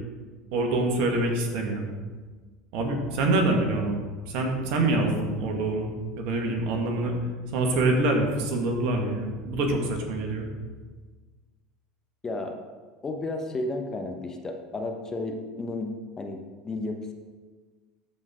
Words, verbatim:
Orada onu söylemek istemiyor. Abi sen nereden biliyorsun? Sen sen mi yazdın orada onu? Ya da ne bileyim anlamını sana söylediler mi? Fısıldadılar mı ya? Bu da çok saçma geliyor. Ya o biraz şeyden kaynaklı işte Arapçanın hani dil yapısı